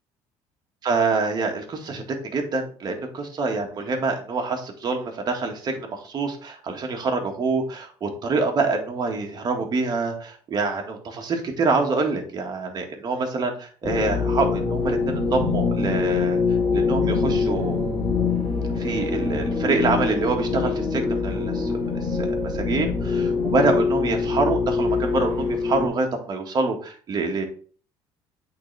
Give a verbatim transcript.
فيعني القصة شدّتني جدًا، لإن القصة يعني ملهمة إن هو حَس بظُلم فدخل السجن مخصوص علشان يخرّج أخوه، والطريقة بقى إن هو يهربوا بيها، يعني وتفاصيل كتيرة عاوز أقول لِك، يعني إن هو مثلًا آآ ح إن هُم الاتنين انضموا ل لإنّهم يخشوا في ال الفريق العمل اللي هو بيشتغل في السجن من الس من الس المساجين، وبدأوا إنّهم يفحروا، دخلوا مكان بدأوا إنّهم يفحروا لغاية أمّا يوصلوا ل ل